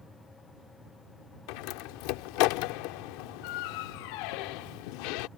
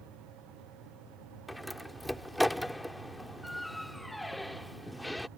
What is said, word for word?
(no speech)